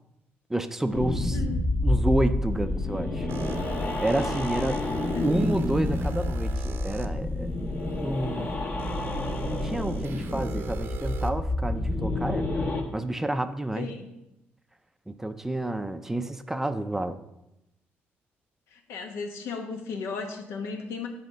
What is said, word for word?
Eu acho que sobrou uns, uns oito Guns, eu acho. Era assim, era um ou dois a cada noite. Era... É, não, não tinha o que a gente fazer, sabe? A gente tentava ficar no TikTokaia, mas o bicho era rápido demais. Sim. Então tinha, tinha esses casos lá. É, às vezes tinha algum filhote também, porque